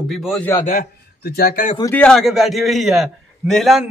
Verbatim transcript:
भी बहुत ज्यादा है, तो चेक करें, खुद ही आके बैठी हुई है नेला।